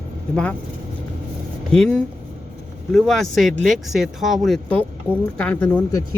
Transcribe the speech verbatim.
เห็นไหมครับหินหรือว่าเศษเล็กเศษท่อพวกนี้ตกกลางถนนเกิด